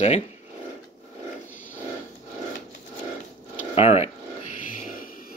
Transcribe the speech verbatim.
See? All right.